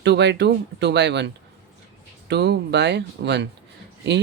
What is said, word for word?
to by two to by one two by one